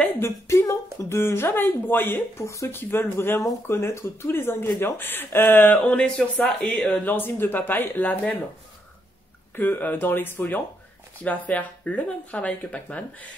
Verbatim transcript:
de piment de Jamaïque broyé, pour ceux qui veulent vraiment connaître tous les ingrédients. Euh, on est sur ça, et euh, l'enzyme de papaye, la même que euh, dans l'exfoliant, qui va faire le même travail que Pacman.